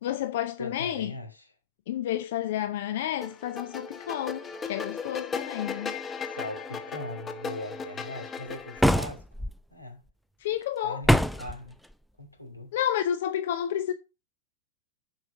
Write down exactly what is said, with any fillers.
Você pode Eu também também, acho. em vez de fazer a maionese, fazer um salpicão, que é gostoso também. Salpicão. É, verdade, faz sentido. É. Fica bom. Carne com carne. Com tudo. Não, mas o salpicão não precisa